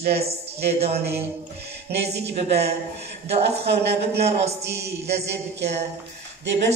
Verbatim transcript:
لست لدانه نزیک ببه دا افخونه ببنا راستی لزه بکه